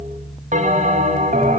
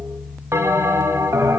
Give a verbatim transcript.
(no speech)